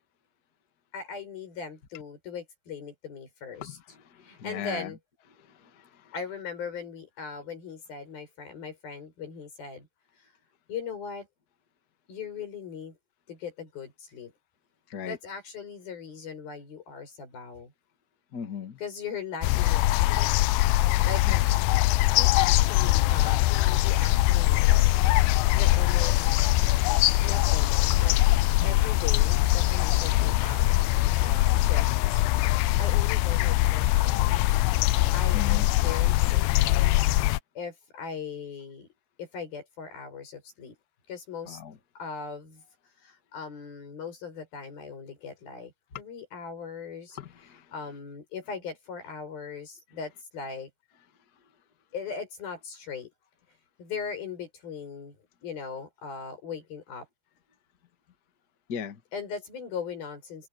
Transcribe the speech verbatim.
I, I need them to to explain it to me first. And Yeah. then I remember when we uh when he said, my friend my friend when he said, you know what, you really need to get a good sleep. Right. That's actually the reason why you are sabaw, Mm-hmm. because you're lacking of sleep. Like he actually uh he he actually like almost, not almost, like every day that we usually have uh shifts, I only go home four hours. I am Mm-hmm. so grateful if I if I get four hours of sleep, because most Wow. of um most of the time I only get like three hours. Um if I get four hours, that's like it, it's not straight. They're in between, you know uh waking up. Yeah. And that's been going on since